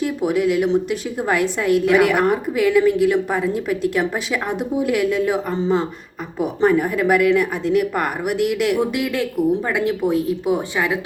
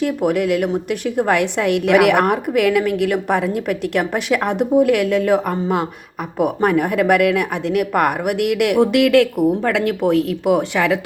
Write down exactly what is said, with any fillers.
പോലെയല്ലല്ലോ, മുത്തശ്ശിക്ക് വയസ്സായില്ല, അവരെ ആർക്ക് വേണമെങ്കിലും പറഞ്ഞു പറ്റിക്കാം. പക്ഷെ അതുപോലെയല്ലല്ലോ അമ്മ. അപ്പോൾ മനോഹരൻ പറയണ അതിന് പാർവതിയുടെ ബുദ്ധിയുടെ കൂമ്പടഞ്ഞു പോയി. ഇപ്പോൾ ശരത്ത്